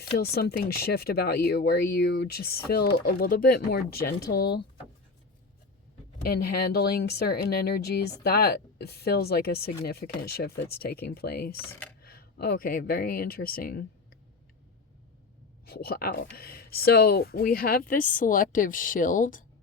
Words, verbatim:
feel something shift about you where you just feel a little bit more gentle in handling certain energies. That feels like a significant shift that's taking place. Okay, very interesting. Wow. So we have this selective shield